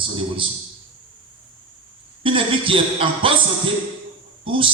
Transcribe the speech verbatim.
son évolution. Une église qui est en bonne santé pour